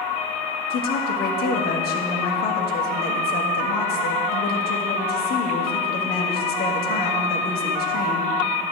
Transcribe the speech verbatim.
He talked a great deal about you when my father told him that you'd settled at Maudsley and would have driven over to see you if he could have managed to spare the time without losing his train.